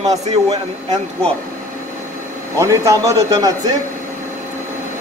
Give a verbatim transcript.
Commencer au N trois. On est en mode automatique.